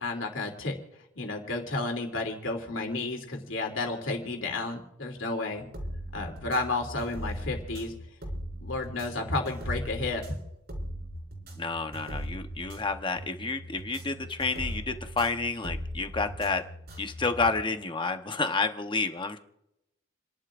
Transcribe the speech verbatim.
I'm not gonna ta you know, go tell anybody, "Go for my knees," 'cause, yeah, that'll take me down. There's no way. Uh, but I'm also in my fifties. Lord knows I'll probably break a hip. No, no, no. You you have that. If you if you did the training, you did the fighting, like you got that. You still got it in you. I I believe. I'm